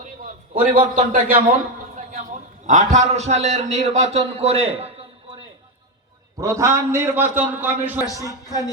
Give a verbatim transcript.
পরিবর্তনটা কেমন? আঠারো সালের নির্বাচন করে প্রধান নির্বাচন কমিশন শিক্ষা